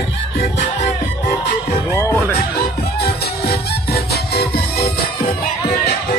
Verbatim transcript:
Rolling.